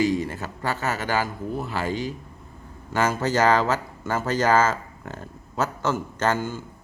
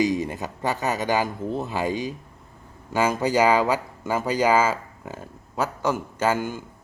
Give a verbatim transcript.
นะครับพระค่ากระดานหูไหนางพญาวัดนางพญาวัดต้นจันทร์